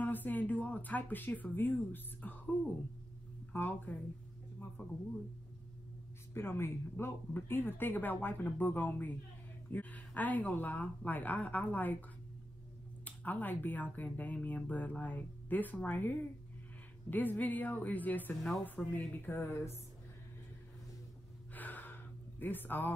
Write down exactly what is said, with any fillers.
what I'm saying? Do all type of shit for views. Who? Oh, okay. That motherfucker would. Spit on me. Blow. Even think about wiping a booger on me. You, I ain't gonna lie. Like, I, I like, I like Bianca and Damian, but like this one right here, this video is just a no for me because it's all